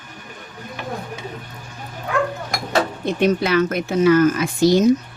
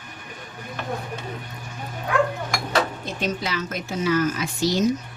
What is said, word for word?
Itimplahan ko ito ng asin.